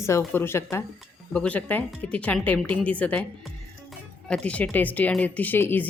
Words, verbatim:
सर्व करू शकता. बघू शकताय किती छान टेम्पटिंग दिसत आहे. अतिशय टेस्टी आणि अतिशय इझी